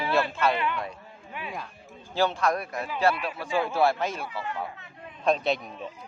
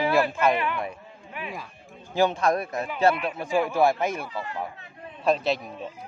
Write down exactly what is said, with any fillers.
nhom thầu này nhom thầu cái chân được một rồi rồi mấy lần cọc bảo thợ chành được